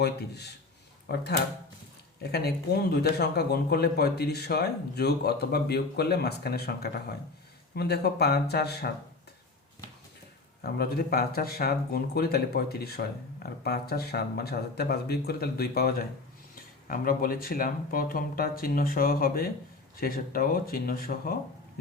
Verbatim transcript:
পঁয়ত্রিশ। অর্থাৎ এখানে কোন দুইটা সংখ্যা গুণ করলে পঁয়ত্রিশ হয়, যোগ অথবা বিয়োগ করলে মাঝখানের সংখ্যাটা হয়। যেমন দেখো পাঁচ আর সাত, আমরা যদি পাঁচ আর সাত গুণ করি তাহলে পঁয়ত্রিশ হয়, আর পাঁচ আর সাত মানে সাত থেকে পাঁচ বিয়োগ করি তাহলে দুই পাওয়া যায়। আমরা বলেছিলাম প্রথমটা চিহ্ন সহ হবে, শেষেরটাও চিহ্ন সহ